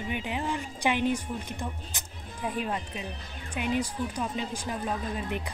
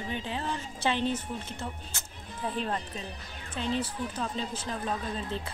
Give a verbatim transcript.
Favourite है। और Chinese food की तो क्या ही बात करें, चाइनीज़ फूड तो आपने पिछला व्लॉग अगर देखा